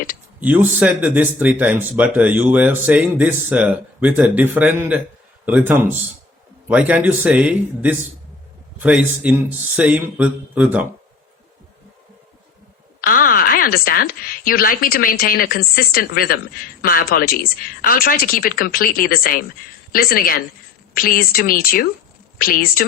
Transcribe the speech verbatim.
You said this three times, but uh, you were saying this uh, with uh, different rhythms. Why can't you say this phrase in same rhythm? Ah, I understand. You'd like me to maintain a consistent rhythm. My apologies. I'll try to keep it completely the same. Listen again. Pleased to meet you. Pleased to